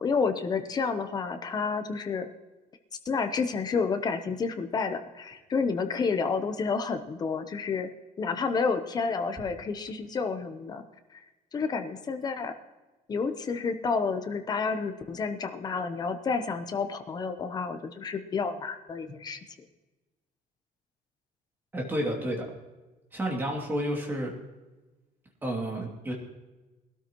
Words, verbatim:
因为我觉得这样的话，他就是起码之前是有个感情基础在的，就是你们可以聊的东西还有很多，就是哪怕没有天聊的时候，也可以叙叙旧什么的。就是感觉现在，尤其是到了就是大家就是逐渐长大了，你要再想交朋友的话，我觉得就是比较难的一件事情。哎，对的对的，像你刚刚说，就是呃，有